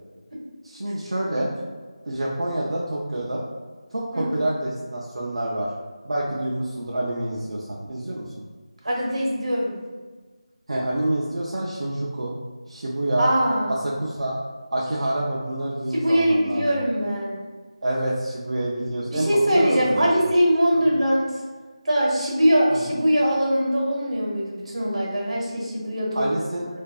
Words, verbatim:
Şimdi şöyle, Japonya'da, Tokyo'da çok Hı hı. popüler destinasyonlar var. Belki duymuşsundur anime izliyorsan. İzliyor musun? Arada izliyorum. He, anime izliyorsan Shinjuku, Shibuya, Aa, Asakusa, Akihabara bunları duymuş Shibuya'yı olman lazım. biliyorum ben. Evet, Shibuya'yı biliyorsun. Bir En şey popüler söyleyeceğim. orası. Alice in Wonderland'da Shibuya, Shibuya alanında olmuyor muydu bütün olaylar? Her şey Shibuya'da oluyor. Alice'in